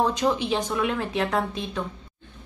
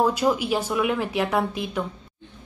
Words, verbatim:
ocho y ya solo le metía tantito.